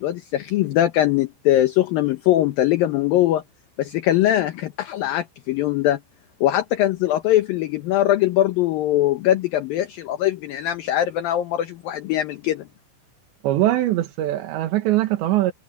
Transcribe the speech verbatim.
الواد السخيف ده كانت سخنه من فوق ومتلجه من جوه، بس كلناها كانت احلى عك في اليوم ده. وحتى كانت القطايف اللي جبناها الراجل برضو بجد كان بيحشي القطايف بنعناع، مش عارف انا اول مره اشوف واحد بيعمل كده. والله بس انا فاكر انها كانت طعمها